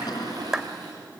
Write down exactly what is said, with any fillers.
(no speech)